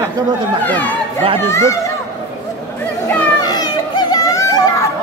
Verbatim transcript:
محكمة المحكمة بعد الذكر